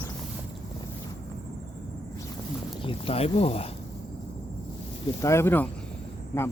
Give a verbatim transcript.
เกียดตายบ่วะเกียดตายพี่น้อง